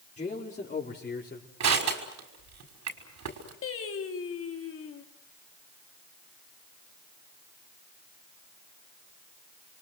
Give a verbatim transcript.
Jailers and overseers have...